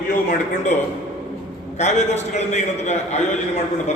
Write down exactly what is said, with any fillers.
ಮಾಡಿಕೊಂಡು ಕಾವ್ಯಗೋಷ್ಠಿಗಳನ್ನು ಏನಂತ ಆಯೋಜನೆ ಮಾಡಿಕೊಂಡು